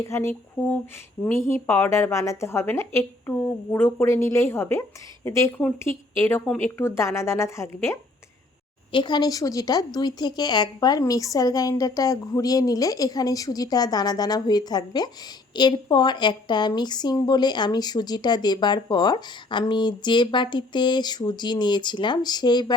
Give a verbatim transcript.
এখানে খুব মিহি পাউডার বানাতে হবে না, একটু গুঁড়ো করে নিলেই হবে। দেখুন ঠিক এরকম একটু দানা দানা থাকবে। এখানে সুজিটা দুই থেকে একবার মিক্সার গ্রাইন্ডারটা ঘুরিয়ে নিলে এখানে সুজিটা দানা দানা হয়ে থাকবে। এরপর একটা মিক্সিং বলে আমি সুজিটা দেবার পর আমি যে বাটিতে সুজি নিয়েছিলাম সেই